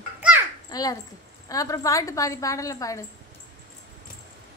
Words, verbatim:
நல்லா இருக்கு. அப்புறம் பாட்டு பாதி பாடல பாடு.